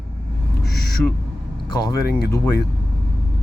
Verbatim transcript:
Şu kahverengi Dubai